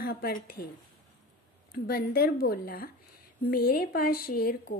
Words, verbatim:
वहाँ पर थे। बंदर बोला, मेरे पास शेर को